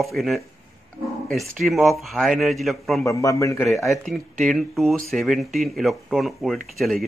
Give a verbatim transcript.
of in a, a stream of high energy electron bombardment करे, I think ten to seventeen electron volt की चलेगी.